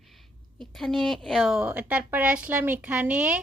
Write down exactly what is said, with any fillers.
এখানে তারপরে আসলাম এখানে